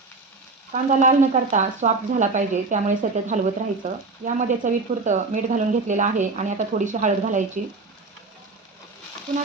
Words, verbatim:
कांदा लाल न करता सॉफ्ट झाला पाहिजे, त्यामुळे सतत हलवत राहायचं. यामध्ये चवीपुरतं मीठ घालून घेतलेलं आहे आणि आता थोडीशी हळद घालायची.